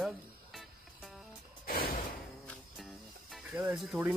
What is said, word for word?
यार ऐसी थोड़ी